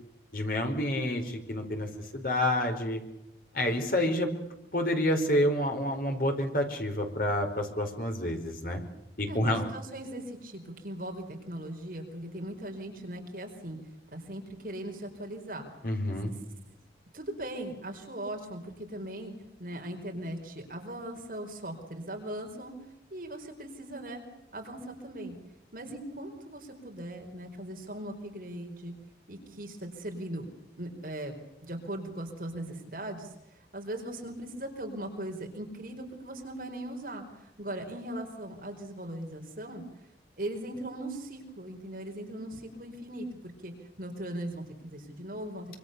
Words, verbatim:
de meio ambiente, que não tem necessidade. É, isso aí já poderia ser uma uma uma boa tentativa pra para as próximas vezes, né. E É, com em rela situações desse tipo, que envolvem tecnologia, porque tem muita gente, né, que é assim, tá sempre querendo se atualizar. S Uhum. s tudo bem, acho ótimo, porque também, né, a internet avança, os softwares avançam e você precisa, né, avançar também. Mas enquanto você puder, né, fazer só um upgrade e que isso tá te servindo, n eh, de acordo com as tuas necessidades, às vezes você não precisa ter alguma coisa incrível, porque você não vai nem usar. Agora, em relação à desvalorização, eles entram num ciclo, entendeu? Eles entram num ciclo infinito, porque no outro ano eles vão ter que fazer isso de novo, vão ter que